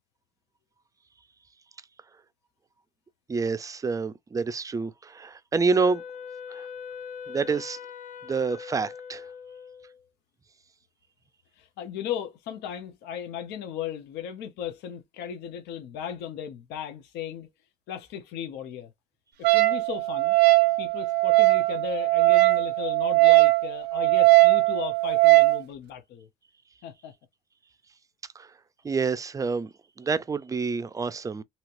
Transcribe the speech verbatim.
Yes, uh, that is true. And you know, that is the fact. Uh, you know, sometimes I imagine a world where every person carries a little badge on their bag saying plastic free warrior. It would be so fun. People spotting each other and giving a little nod like, uh, ah, yes, you two are fighting a noble battle. Yes, um, that would be awesome.